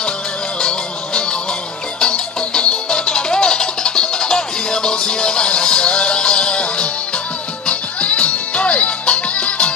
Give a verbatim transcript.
(no speech)